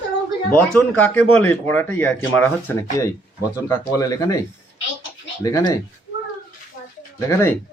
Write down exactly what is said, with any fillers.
বচন কাকে বলে পড়াটা ইয়ার্কি মারা হচ্ছে নাকি? এই বচন কাকে বলে লেখা নেই? লেখা নেই? লেখা নেই?